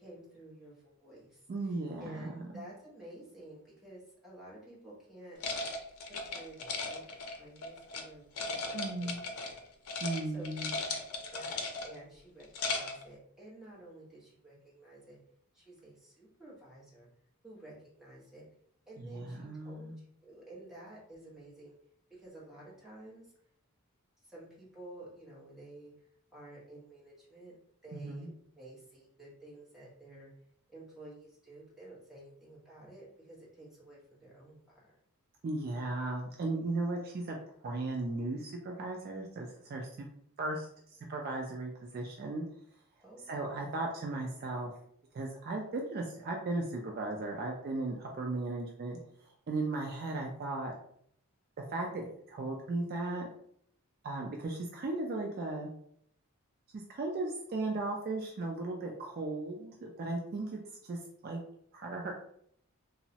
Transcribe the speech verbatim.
came through your voice. And Yeah. that's amazing because a lot of people can't picture like Britney Spears' voice. Mm. So Mm. that, yeah, she recognized it. And not only did she recognize it, she's a supervisor who recognized it. And then she told Yeah. you. And that is amazing because a lot of times, some people, you know, when they are in management, they Mhm. may see good things that their employees do, but they don't say anything about it because it takes away from their own fire. Yeah, and you know what? She's a brand new supervisor, so this is her su first supervisory position. Oh, So I wow. thought to myself, because I've been in a su I've been a supervisor, I've been in upper management, and in my head, I thought, the fact that you told me that, um, because she's kind of like a she's kind of standoffish and a little bit cold, but I think it's just, like, part of her